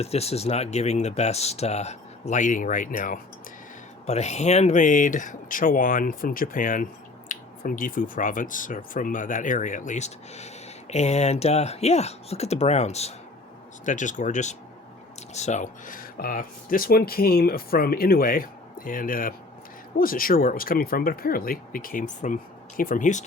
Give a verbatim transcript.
This is not giving the best uh, lighting right now. But a handmade Chowan from Japan, from Gifu province, or from uh, that area at least. And uh, yeah, look at the browns. Isn't that just gorgeous? So uh, this one came from Inoue, and uh, I wasn't sure where it was coming from, but apparently it came from came from Houston.